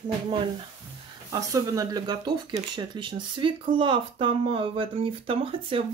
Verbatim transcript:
Нормально. Особенно для готовки вообще отлично. Свекла в, том, в этом не в томате, а в